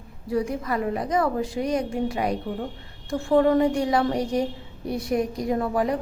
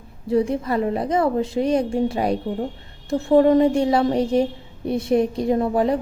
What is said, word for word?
যদি ভালো লাগে অবশ্যই একদিন ট্রাই করো। তো ফোড়নে দিলাম এই যে সে কী যেন বলে